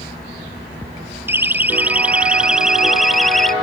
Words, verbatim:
(no speech)